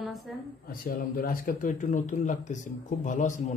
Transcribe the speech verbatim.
আছেন? আছি আলহামদুলিল্লাহ। আজকে তো একটু নতুন লাগতেছেন, খুব ভালো আছেন?